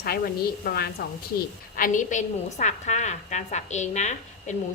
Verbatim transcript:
ใช้วันนี้ประมาณสองขีดอันนี้เป็นหมูสับค่ะการสับเองนะเป็นหมู